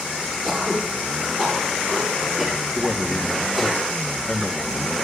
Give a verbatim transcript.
Tuo hyvin. En ole.